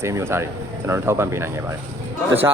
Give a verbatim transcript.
ဆေးမျိုးစားတွေကျွန်တော်တို့ထောက်ပံ့ပေးနိုင်ခဲ့ပါတယ်တခြား